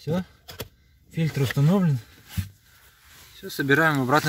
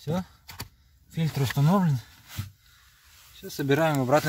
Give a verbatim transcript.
Все, фильтр установлен. Все, собираем обратно.